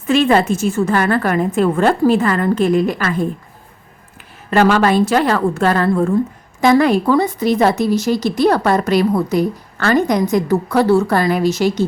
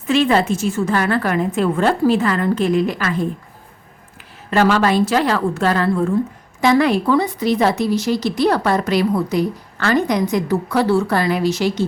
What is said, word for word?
स्त्री जातीची सुधारणा करण्याचे व्रत मी धारण केलेले आहे. रमाबाईंच्या ह्या उद्गारांवरून त्यांना एकूणच स्त्री जातीविषयी किती अपार प्रेम होते आणि त्यांचे दुःख दूर करण्याविषयी